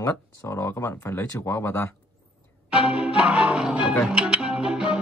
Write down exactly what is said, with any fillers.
ngất, sau đó các bạn phải lấy chìa khóa của bà ta. Ok.